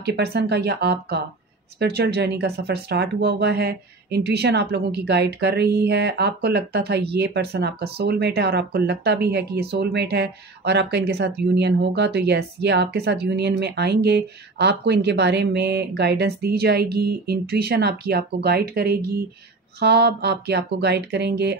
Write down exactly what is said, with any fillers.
आपके पर्सन का या आपका स्पिरिचुअल जर्नी का सफ़र स्टार्ट हुआ हुआ है। इंट्यूशन आप लोगों की गाइड कर रही है। आपको लगता था ये पर्सन आपका सोलमेट है और आपको लगता भी है कि ये सोलमेट है और आपका इनके साथ यूनियन होगा। तो यस, ये आपके साथ यूनियन में आएंगे। आपको इनके बारे में गाइडेंस दी जाएगी। इंट्यूशन आपकी आपको गाइड करेगी। ख्वाब आपके आपको गाइड करेंगे।